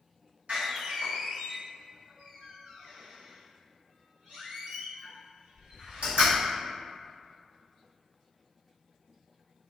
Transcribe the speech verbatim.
(no speech)